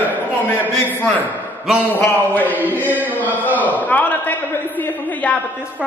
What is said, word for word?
Come on, man, big front. Long hallway. Yeah, I know. All I think I really see it from here, y'all, but this front.